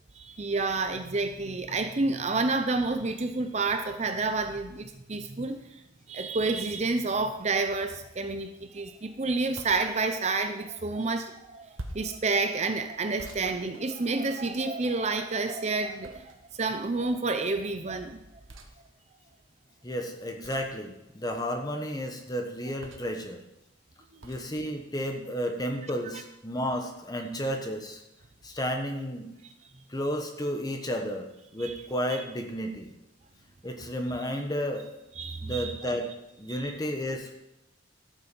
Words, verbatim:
Yeah, exactly. I think one of the most beautiful parts of Hyderabad is its peaceful uh, coexistence of diverse communities. People live side by side with so much respect and understanding. It makes the city feel like a shared some home for everyone. Yes, exactly. The harmony is the real treasure. You see tab- uh, temples, mosques, and churches standing close to each other with quiet dignity. It's reminder that, that unity is